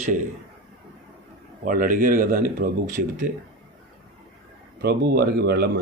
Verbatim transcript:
వచ్చే వాళ్ళు అడిగారు కదా అని ప్రభువుకి చెబితే ప్రభు వారికి వెళ్ళమని